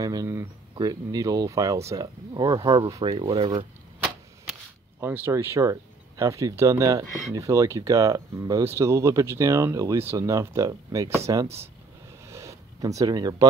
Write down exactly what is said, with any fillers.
diamond grit needle file set, or Harbor Freight, whatever. Long story short, after you've done that and you feel like you've got most of the lippage down, at least enough that makes sense considering your budget,